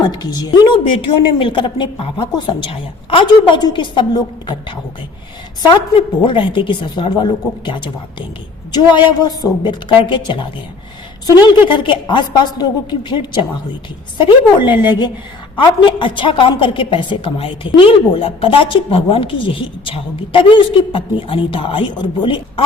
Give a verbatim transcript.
मत कीजिए। तीनों बेटियों ने मिलकर अपने पापा को समझाया। आजू बाजू के सब लोग इकट्ठा हो गए, साथ में बोल रहे थे कि ससुराल वालों को क्या जवाब देंगे। जो आया वह शोक व्यक्त करके चला गया। सुनील के घर के आसपास लोगों की भीड़ जमा हुई थी। सभी बोलने लगे, आपने अच्छा काम करके पैसे कमाए थे। सुनील बोला, कदाचित भगवान की यही इच्छा होगी। तभी उसकी पत्नी अनीता आई और बोली,